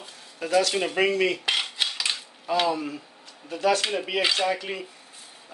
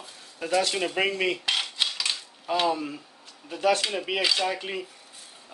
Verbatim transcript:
that that's going to bring me, um, that that's going to be exactly